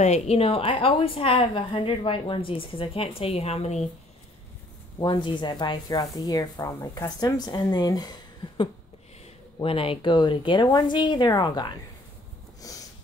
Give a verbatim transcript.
But, you know, I always have a hundred white onesies because I can't tell you how many onesies I buy throughout the year for all my customs. And then when I go to get a onesie, they're all gone.